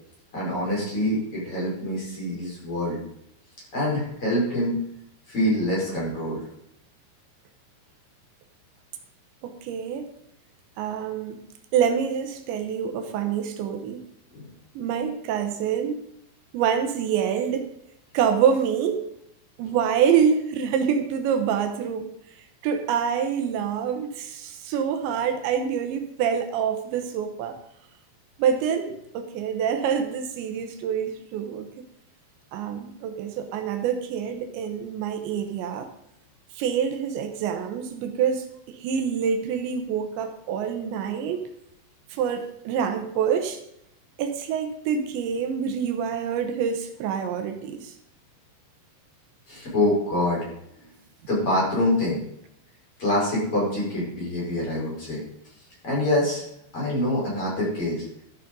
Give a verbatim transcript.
And honestly, it helped me see his world and helped him feel less controlled. Okay, um, let me just tell you a funny story. My cousin once yelled, "Cover me," while running to the bathroom. Dude, I laughed so hard I nearly fell off the sofa. But then, okay, there are the serious stories too. Okay. Um, okay, so another kid in my area failed his exams because he literally woke up all night for rank push. It's like the game rewired his priorities. Oh god, the bathroom thing. Classic P U B G kid behavior, I would say. And yes, I know another case.